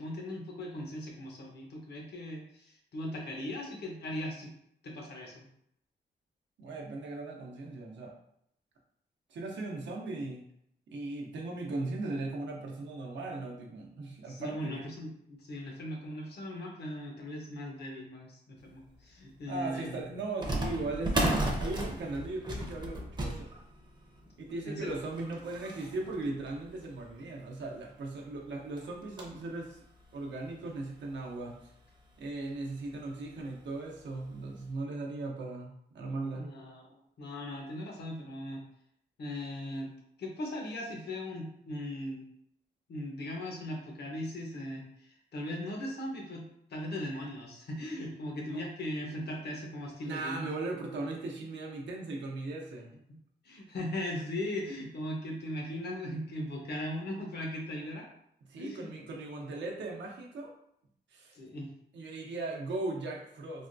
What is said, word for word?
como tener un poco de conciencia como zombie. ¿Tú crees que tú atacarías y qué harías si te pasara eso? Güey, depende de qué tanta conciencia. O sea, si no soy un zombie y tengo mi conciencia, sería como una persona normal, ¿no? Tipo, Sí, bueno, una aparte. persona, sí, una enferma como una persona normal, pero tal vez más débil, más enfermo. Ah, sí, Eh, está. No, sí, igual es. Hay un canal de YouTube que habla mucho de eso. Y te dicen en que los zombies no pueden existir porque literalmente se morirían. O sea, las perso- lo- la- los zombies son seres orgánicos, necesitan agua, eh, necesitan oxígeno y todo eso. Entonces no les daría para armarla. No, no, no, tienes razón, pero eh, ¿qué pasaría si fue un, un, un, digamos, un apocalipsis, eh, tal vez no de zombies, pero tal vez de demonios? Como que tuvieras que enfrentarte a eso como estilo Nah, me Doom. vuelve el protagonista Shin Megami Tensei con mi D S. Sí, como que te imaginas que invocar a uno para que te ayudara. Sí, con mi, con mi guantelete mágico. Sí. Yo diría Go Jack Frost.